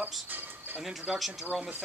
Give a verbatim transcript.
An introduction to Roma